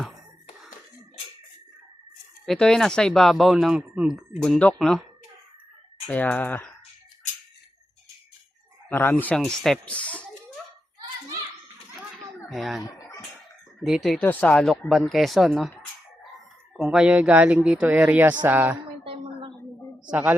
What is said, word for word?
Ito ay nasa ibabaw ng bundok, no? Kaya marami siyang steps. Ayan. Dito ito sa Lokban, Quezon, no? Kung kayo galing dito area sa sa